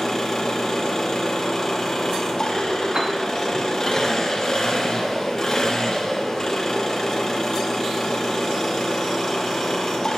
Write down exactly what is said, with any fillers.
(no speech)